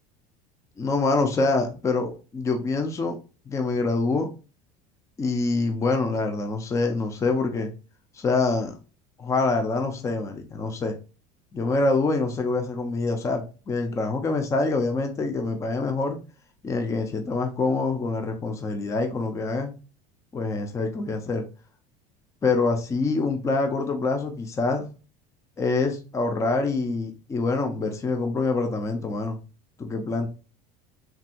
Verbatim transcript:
No, mano, o sea, pero yo pienso que me gradúo y bueno, la verdad, no sé, no sé porque, o sea, ojalá, la verdad, no sé, marica, no sé. Yo me gradúo y no sé qué voy a hacer con mi vida. O sea, el trabajo que me salga, obviamente, el que me pague mejor y en el que me sienta más cómodo con la responsabilidad y con lo que haga, pues ese es el que voy a hacer. Pero así, un plan a corto plazo, quizás es ahorrar y, y bueno, ver si me compro mi apartamento, mano. ¿Tú qué plan?